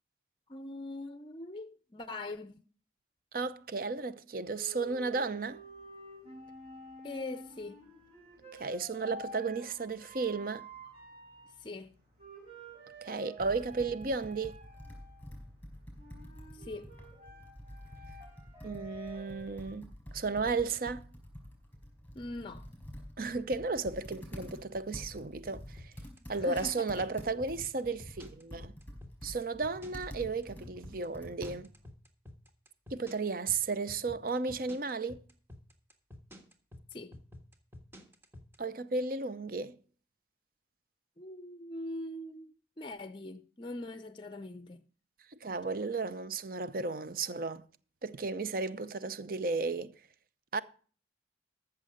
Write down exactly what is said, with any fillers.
Mm, vai. Ok, allora ti chiedo, sono una donna? Eh sì, Ok, sono la protagonista del film? sì, Ok, ho i capelli biondi? sì, Mm, sono Elsa? no, Che non lo so perché mi l'ho buttata così subito. Allora, sono la protagonista del film. Sono donna e ho i capelli biondi. Chi potrei essere? So- ho amici animali? sì. Ho i capelli lunghi? Mm, medi, non esageratamente. Ah, cavoli, allora non sono Raperonzolo, perché mi sarei buttata su di lei. Ah,